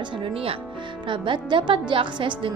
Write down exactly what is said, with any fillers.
Indonesia. Rabat dapat diakses dengan